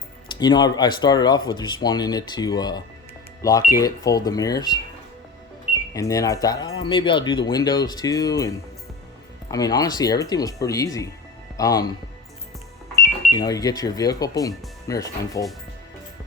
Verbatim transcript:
you know, I, I started off with just wanting it to uh, lock it, fold the mirrors. And then I thought, oh, maybe I'll do the windows too. And I mean, honestly, everything was pretty easy. Um, you know, you get to your vehicle, boom, mirrors unfold.